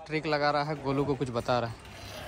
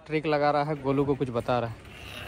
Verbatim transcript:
Trick लगा रहा है, गोलू को कुछ बता रहा है।